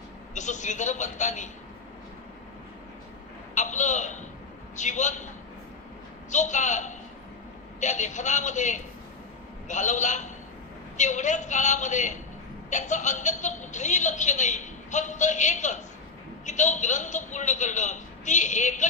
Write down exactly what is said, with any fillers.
जसं श्रीधर पंतांनी आपलं जीवन जो काळ त्या लेखनामध्ये घालवला तेवढ्याच काळामध्ये त्यांचं अन्यत्र कुठेही लक्ष नाही, फक्त एकच की तो ग्रंथ पूर्ण करणं, ती एकच